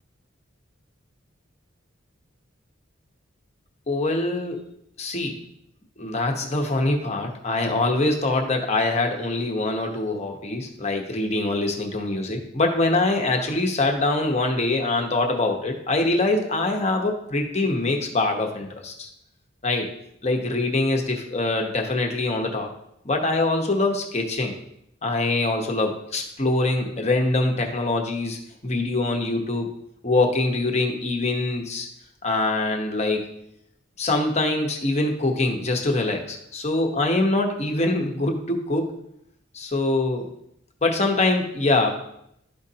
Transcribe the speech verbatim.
Well, see, that's the funny part. I always thought that I had only one or two hobbies, like reading or listening to music. But when I actually sat down one day and thought about it, I realized I have a pretty mixed bag of interests. Right? Like reading is def- uh, definitely on the top, but I also love sketching. I also love exploring random technologies, video on YouTube, walking during events, and like sometimes even cooking just to relax. So I am not even good to cook. So, but sometimes, yeah,